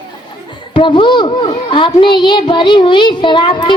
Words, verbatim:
प्रभु, आपने ये भरी हुई शराब की